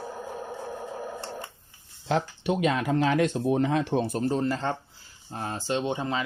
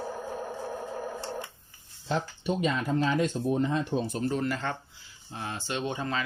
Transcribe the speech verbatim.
ครับทุกอย่างทำงานได้สมบูรณ์นะฮะถ่วงสมดุลนะครับเซอร์โวทำงาน